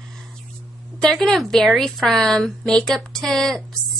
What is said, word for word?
They're going to vary from makeup tips